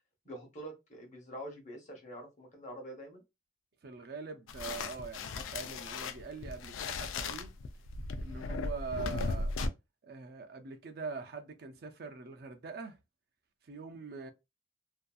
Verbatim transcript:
بيحطوا لك بيزرعوا جي بي اس عشان يعرفوا مكان العربيه دايما في الغالب. اه يعني حتى قال لي قال لي قبل كده حتى ان هو آه قبل كده حد كان سافر الغردقه في يوم